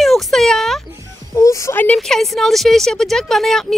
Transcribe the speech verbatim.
yoksa ya? Uf, annem kendisine alışveriş yapacak, bana yapmayacak.